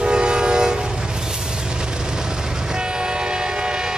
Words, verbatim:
(no speech)